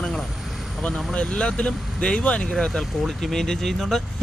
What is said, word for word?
സാധനങ്ങളാണ്. അപ്പോൾ നമ്മളെല്ലാത്തിലും ദൈവ അനുഗ്രഹത്താൽ ക്വാളിറ്റി മെയിൻറ്റെയിൻ ചെയ്യുന്നുണ്ട്.